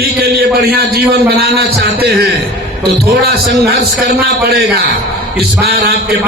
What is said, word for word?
के लिए बढ़िया जीवन बनाना चाहते हैं तो थोड़ा संघर्ष करना पड़ेगा। इस बार आपके